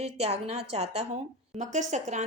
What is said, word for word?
त्यागना चाहता हूँ। मकर संक्रांति